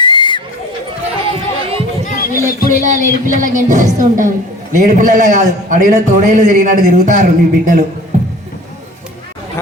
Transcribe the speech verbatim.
వీళ్ళు ఎప్పుడు ఇలా లేడి పిల్లల గంట చేస్తూ ఉంటారు. లేడి పిల్లల కాదు, అడవిలో తోడేలు తిరిగినట్టు తిరుగుతారు మీ బిడ్డలు.